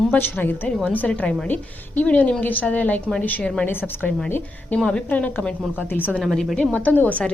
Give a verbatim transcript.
ತುಂಬ ಚೆನ್ನಾಗಿರುತ್ತೆ. ನೀವು ಒಂದ್ಸರಿ ಟ್ರೈ ಮಾಡಿ. ಈ ವಿಡಿಯೋ ನಿಮಗೆ ಇಷ್ಟ ಆದರೆ ಲೈಕ್ ಮಾಡಿ, ಶೇರ್ ಮಾಡಿ, ಸಬ್ಸ್ಕ್ರೈಬ್ ಮಾಡಿ. ನಿಮ್ಮ ಅಭಿಪ್ರಾಯನ ಕಮೆಂಟ್ ಮೂಲಕ ತಿಳಿಸೋದನ್ನ ಮರಿಬೇಡಿ. ಮತ್ತೊಂದು ಹೊಸ